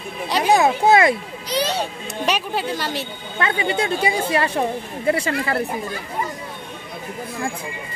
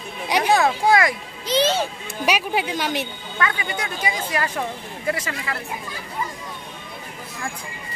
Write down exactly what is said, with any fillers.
কই ব্যাগ উঠাইতে মামির পার্কের ভিতরে ঢুকে গেছি আসো গেটের সামনে খারাইছি আচ্ছা